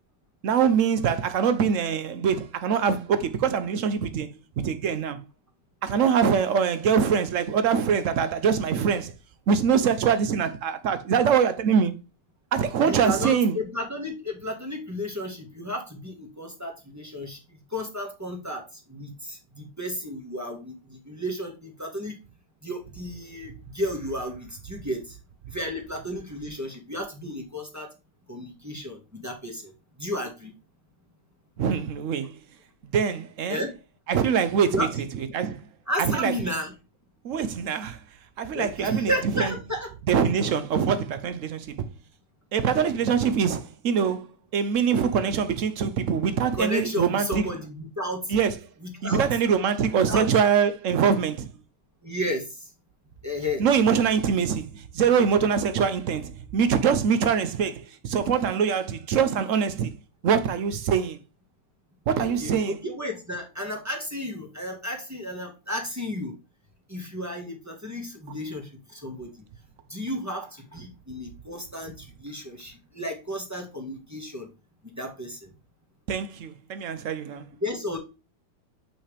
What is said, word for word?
now means that I cannot be in a wait, I cannot have okay because I'm in a relationship with a with a girl now. I cannot have uh, uh, girlfriends like other friends that are, that are just my friends with no sexual this thing at- attached. Is that, that what you're telling me? I think what A you're platonic, saying, a platonic, a platonic relationship, you have to be in constant relationship, in constant contact with the person you are with, the relation, the platonic, the the girl you are with. Do you get? If you are in a platonic relationship, you have to be in a constant communication with that person. Do you agree? wait, then eh, Eh? I feel like wait, You have wait, to wait, wait. I I feel answer like me you now. wait now. I feel like you're having a different definition of what a platonic relationship. A platonic relationship is, you know, a meaningful connection between two people without any Connection with romantic, somebody without yes, without without any romantic or without sexual involvement. yes. Uh-huh. No emotional intimacy, zero emotional sexual intent, mutual, just mutual respect, support and loyalty, trust and honesty. What are you saying? What are you Okay, saying? okay, wait now, and I'm asking you, and I'm asking, and I'm asking you, if you are in a platonic relationship with somebody, do you have to be in a constant relationship, like constant communication with that person? Thank you. Let me answer you now. Yes or